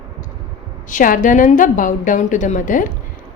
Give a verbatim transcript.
Sharadananda bowed down to the mother